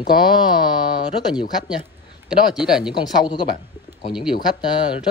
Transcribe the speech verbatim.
Có rất là nhiều khách nha. Cái đó chỉ là những con sâu thôi các bạn. Còn những điều khách rất